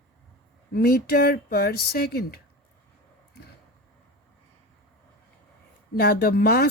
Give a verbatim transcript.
meter per second. Now the mass